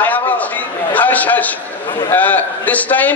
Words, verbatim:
I have a hush hush. Uh, this time